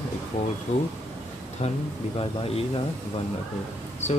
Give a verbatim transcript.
equal to ten divided by eleven. Okay, so